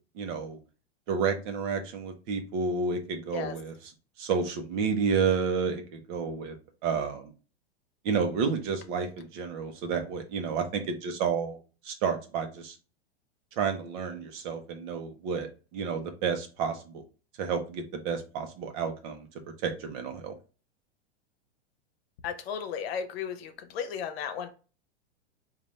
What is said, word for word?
you know, direct interaction with people. It could go Yes. with s- social media. It could go with, um, you know, really just life in general. So that what, you know, I think it just all starts by just trying to learn yourself and know what, you know, the best possible to help get the best possible outcome to protect your mental health. Uh, totally, I agree with you completely on that one.